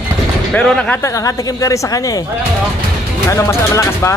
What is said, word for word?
Pero nakata nakatikim ka rin sa kanya eh. Ano, mas malakas ba?